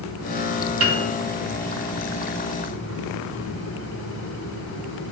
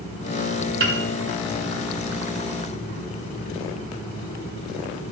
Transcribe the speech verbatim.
(no speech)